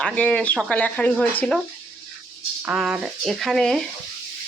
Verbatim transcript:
আগে সকালে এক হাঁড়ি হয়েছিল, আর এখানে